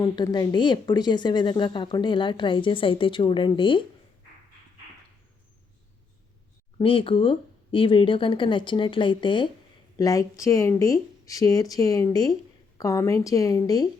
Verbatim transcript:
ఉంటుందండి. ఎప్పుడు చేసే విధంగా కాకుండా ఇలా ట్రై చేసి అయితే చూడండి. మీకు ఈ వీడియో కనుక నచ్చినట్లయితే లైక్ చేయండి, షేర్ చేయండి, కామెంట్ చేయండి.